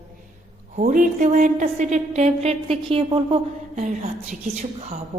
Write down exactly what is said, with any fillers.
হরির দেওয়া অ্যান্টাসিডের ট্যাবলেট দেখিয়ে বলবো রাত্রে কিছু খাবো